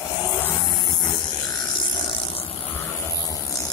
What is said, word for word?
(no speech)